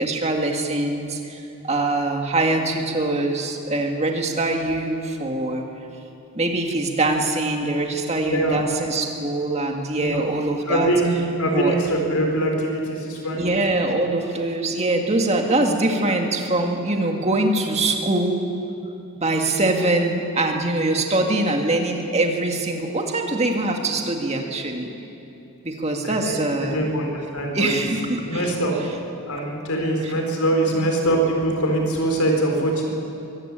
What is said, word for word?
extra lessons, uh, hire tutors, uh, register you for maybe if it's dancing, they register you in dancing school and yeah, all of that. having But extracurricular activities is fine. yeah, all of those, yeah, those are that's different from you know going to school by seven and you know you're studying and learning every single. What time do they even have to study actually? Because I that's don't I uh don't even understand, but it's messed up. I'm telling you, it's messed up. It's messed up. People commit suicides, unfortunately.